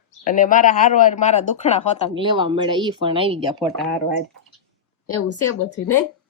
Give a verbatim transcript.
અને મારા હારવાર મારા દુખણા હોતા લેવા મળે ઈ પણ આવી ગયા ફોટા હારવાર એવું છે બધું નહીં